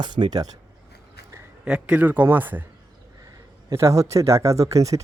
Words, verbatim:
পাঁচ মিটার, এক কিলোর কম আছে। এটা হচ্ছে ঢাকা দক্ষিণ সিটি